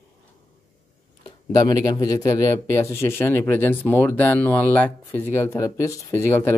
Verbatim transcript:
The American Physical Therapy Association represents more than one lakh physical therapists. Physical therapy